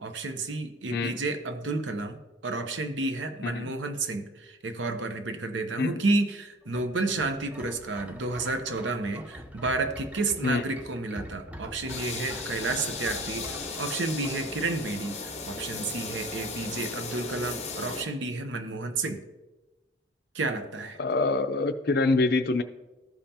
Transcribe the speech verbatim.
Option C हम्म। APJ Abdul Kalam, और option D है हम्म। मनमोहन सिंह। एक और बार रिपीट कर देता हूँ हम्म। कि नोबेल शांति पुरस्कार दो हज़ार चौदह में भारत के किस हम्म। नागरिक को मिला था? ऑप्शन ए है कैलाश सत्यार्थी, ऑप्शन बी है किरण बेदी, ऑप्शन सी है एपीजे अब्दुल कलाम, और ऑप्शन डी है मनमोहन सिंह। क्या लगता है? अ, किरण बेदी तो नहीं।